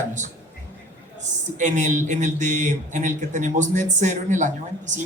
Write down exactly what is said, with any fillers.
años. En el, en, el de, en el que tenemos net cero en el año veinticinco,